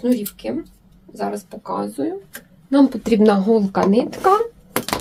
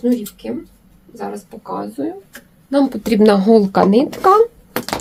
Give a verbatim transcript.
шнурівки. Зараз показую. Нам потрібна голка-нитка.